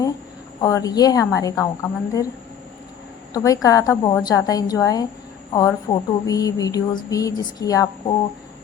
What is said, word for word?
और ये है हमारे गांव का मंदिर। तो भाई करा था बहुत ज़्यादा एंजॉय और फ़ोटो भी वीडियोस भी, जिसकी आपको